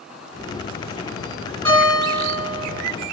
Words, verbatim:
(no speech)